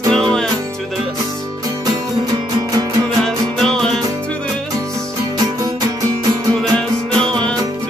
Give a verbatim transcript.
no end to this.